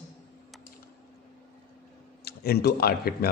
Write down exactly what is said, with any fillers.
into आठ feet में